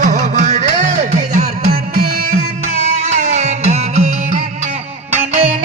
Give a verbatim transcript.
(no speech)